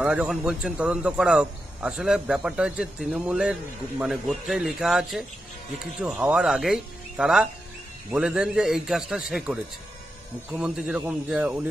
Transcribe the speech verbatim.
ওরা যখন বলছেন তদন্ত করা হোক, আসলে ব্যাপারটা হচ্ছে তৃণমূলের মানে গোত্রেই লেখা আছে যে কিছু হওয়ার আগেই তারা বলে দেন যে এই কাজটা সে করেছে। মুখ্যমন্ত্রী যেরকম যে উনি